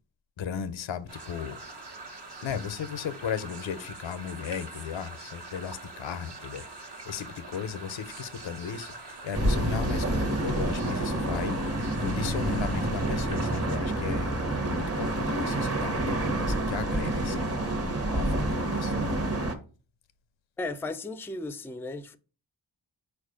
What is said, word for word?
grande, sabe? Tipo, né? Você, você, por exemplo, objetificar a mulher, entendeu? Ah, esse pedaço de carne, entendeu? Esse tipo de coisa, você fica escutando isso, e a pessoa não vai escutar muito longe, mas isso vai condicionando a mente da pessoa, sabe? Eu acho que é muito importante você escutar muito bem, assim, que agrega, assim, a vida da pessoa. É, faz sentido, assim, né?